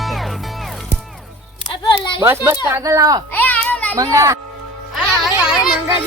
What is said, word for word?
બસ બસ કાગળ લાવો મંગા આ આ મંગા